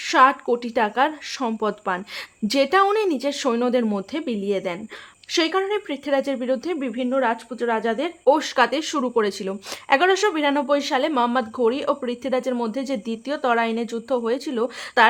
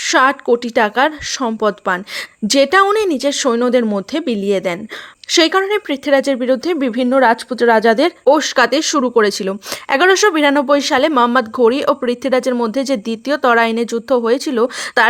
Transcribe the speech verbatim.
ষাট কোটি টাকার সম্পদ পান, যেটা উনি নিজের সৈন্যদের মধ্যে বিলিয়ে দেন। সেই কারণে পৃথ্বীরাজের বিরুদ্ধে বিভিন্ন রাজপুত রাজাদের উস্কাতে শুরু করেছিল। এগারোশো বিরানব্বই সালে মোহাম্মদ ঘোরি ও পৃথ্বীরাজের মধ্যে যে দ্বিতীয় তরাইনে যুদ্ধ হয়েছিল তার